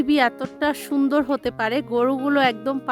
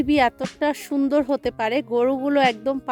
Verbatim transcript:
এতটা সুন্দর হতে পারে, গরুগুলো একদম